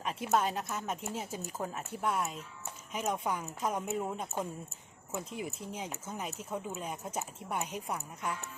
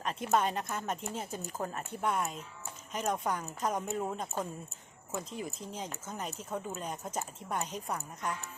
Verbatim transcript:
อธิบายนะคะมาที่เนี่ยจะมีคนอธิบายให้เราฟังถ้าเราไม่รู้นะคนคนที่อยู่ที่เนี่ยอยู่ข้างในที่เขาดูแลเขาจะอธิบายให้ฟังนะคะ